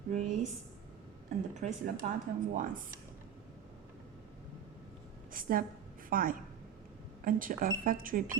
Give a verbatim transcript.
raise and press the button once. Step five. Enter a factory pin.